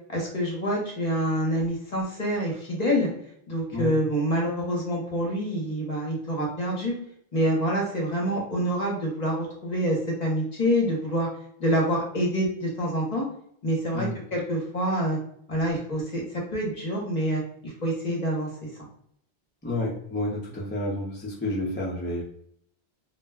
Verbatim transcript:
À ce que je vois, tu es un ami sincère et fidèle, donc Oui. heu, bon, malheureusement pour lui, il bah, il t'aura perdu, mais heu, voilà, c'est vraiment honorable de vouloir retrouver, heu, cette amitié, de vouloir de l'avoir aidé de temps en temps, mais c'est vrai Mmh. que quelquefois, heu, voilà, il faut c'est ça peut être dur, mais heu, il faut essayer d'avancer sans. Ouais, ouais, tu as tout à fait raison. C'est ce que je vais faire. Je vais